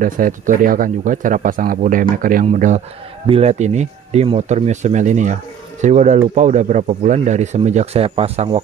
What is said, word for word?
Sudah saya tutorialkan juga cara pasang lampu daymaker yang model billet ini di motor Muse Mel ini ya. Saya juga udah lupa udah berapa bulan dari semenjak saya pasang